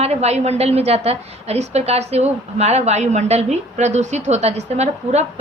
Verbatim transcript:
हमारे वायुमंडल में जाता है और इस प्रकार से वो हमारा वायुमंडल भी प्रदूषित होता है, जिससे हमारा पूरा